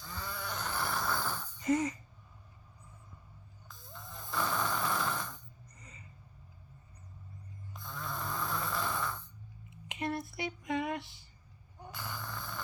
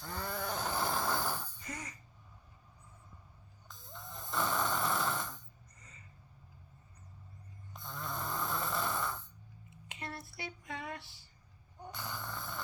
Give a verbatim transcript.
Can I sleep first?